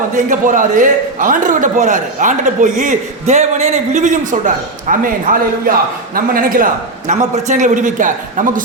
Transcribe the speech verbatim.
வந்து எங்க போறாரு? ஆண்டவர்கிட்ட போறாரு. ஆண்டவர்கிட்ட போய் தேவனே என்னை விடுவிக்கும் சொல்றாரு. ஆமென், ஹல்லேலூயா. நம்ம நினைக்கலாம் நம்ம பிரச்சனைகளை விடுவிக்க நமக்கு